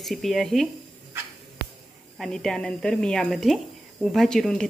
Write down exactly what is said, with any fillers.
Recipe आहे. आणि त्यानंतर मी यामध्ये उभा चिरून घेत